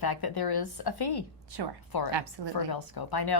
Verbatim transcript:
fact that there is a fee sure for, Absolutely. for Velscope. I know